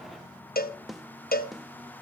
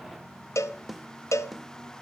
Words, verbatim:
(no speech)